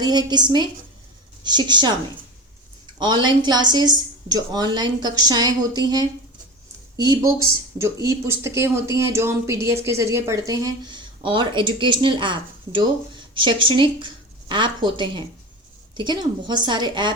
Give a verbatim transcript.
है किसमें? शिक्षा में। ऑनलाइन क्लासेस जो ऑनलाइन कक्षाएं होती हैं, ई बुक्स जो ई पुस्तकें होती हैं जो हम पीडीएफ के ज़रिए पढ़ते हैं, और एजुकेशनल ऐप जो शैक्षणिक ऐप होते हैं। ठीक है ना, बहुत सारे ऐप